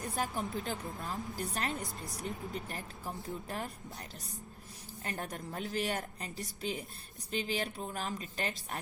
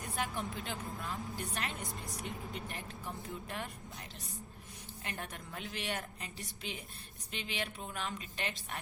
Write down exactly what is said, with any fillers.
is a computer program designed especially to detect computer virus and other malware. And spyware program detects a